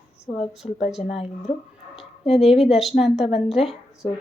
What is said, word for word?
So ಸ್ವಲ್ಪ ಜನ ಆಗಿದ್ದರು. ದೇವಿ ದರ್ಶನ ಅಂತ ಬಂದರೆ ಸೊ